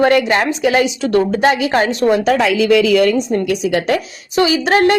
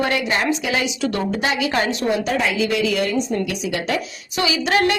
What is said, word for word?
ಗ್ರಾಮ್ಸ್ಗೆಲ್ಲ ಇಷ್ಟು ದೊಡ್ಡದಾಗಿ ಕಾಣಿಸುವಂತ daily wear earrings ನಿಮ್ಗೆ ಸಿಗುತ್ತೆ. ಸೊ ಇದ್ರಲ್ಲೇ